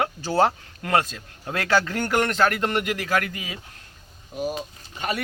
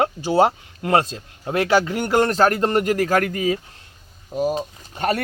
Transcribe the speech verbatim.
જોવા મળશે। હવે એક આ ગ્રીન કલરની સાડી તમને જે દેખાડી હતી એ ખાલી